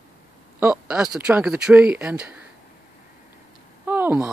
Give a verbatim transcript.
Oh, that's the trunk of the tree, and oh my.